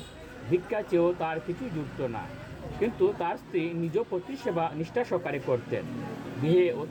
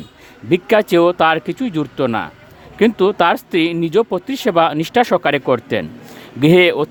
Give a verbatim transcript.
ভিক্ষা চেয়েও তার কিছুই জুটত না, কিন্তু তার স্ত্রী নিজ পতির সেবা নিষ্ঠা সহকারে করতেন। গৃহে